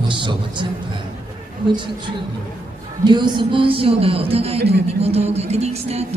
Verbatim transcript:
お正月、はい。Do you suppose yoga お互いの身元を確認した後